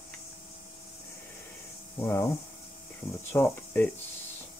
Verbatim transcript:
Well, from the top it's